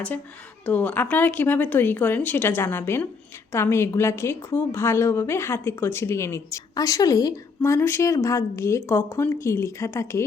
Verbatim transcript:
আচ্ছা, তো আপনারা কিভাবে তৈরি করেন সেটা জানাবেন। তো আমি এগুলাকে খুব ভালোভাবে হাতে কচলিয়ে নিচ্ছি। আসলে মানুষের ভাগ্যে কখন কি লেখা থাকে